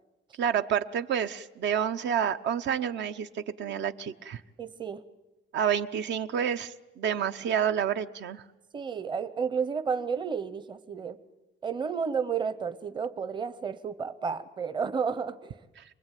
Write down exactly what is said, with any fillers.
Claro, aparte pues de once a once años me dijiste que tenía la chica. Y sí. A veinticinco es demasiado la brecha. Sí, inclusive cuando yo lo leí dije así de, en un mundo muy retorcido podría ser su papá, pero